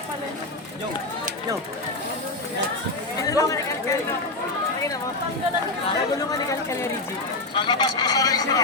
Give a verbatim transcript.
Yo. Yo. Gulungan ni Kalkal. Ayun mo. Gulungan ni Kalkal ni Reggie.